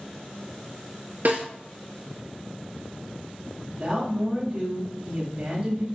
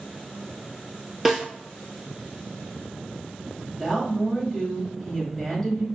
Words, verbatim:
Without more ado, he abandoned